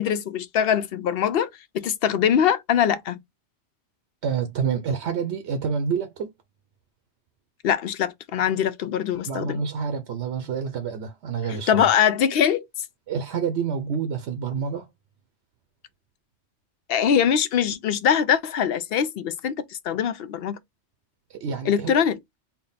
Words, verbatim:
بتدرس وبتشتغل في البرمجة بتستخدمها، أنا لأ. آه، تمام. الحاجة دي آه، تمام، دي لابتوب؟ لأ مش لابتوب، أنا عندي لابتوب برضو ما ما بستخدمه. مش عارف والله، بس ايه الغباء ده، انا غبي طب شوية. هأديك هنت. الحاجة دي موجودة في البرمجة؟ هي مش مش مش ده هدفها الأساسي، بس أنت بتستخدمها في البرمجة. يعني هو إلكترونيك.